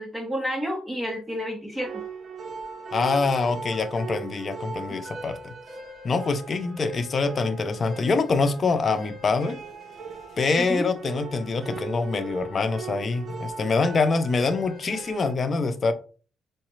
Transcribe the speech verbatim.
tengo un año y él tiene veintisiete. Ah, ok, ya comprendí, ya comprendí esa parte. No, pues qué inte- historia tan interesante. Yo no conozco a mi padre, pero Ujú. tengo entendido que tengo medio hermanos ahí. Este, me dan ganas, me dan muchísimas ganas de estar